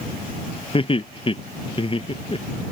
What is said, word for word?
(no speech)